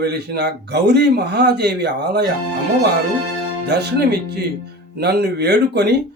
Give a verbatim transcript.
వెలిసిన గౌరీ మహాదేవి ఆలయ అమ్మవారు దర్శనమిచ్చి నన్ను వేడుకొని